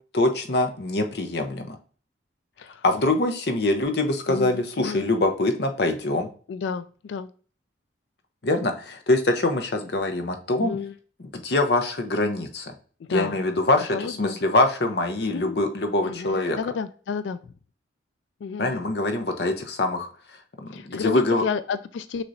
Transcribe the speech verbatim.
точно неприемлемо. А в другой семье люди бы сказали: "Слушай, Мгм. любопытно, пойдем". Да, да. Верно? То есть о чем мы сейчас говорим? О том, Мгм. где ваши границы. Я Да, имею в виду ваши, это в абсолютно. смысле ваши, мои, Мгм. любы любого Мгм. человека. Да-да-да, да-да-да. Мгм. Правильно? Мы говорим вот о этих самых, м, где вы Границах гов я, а, допусти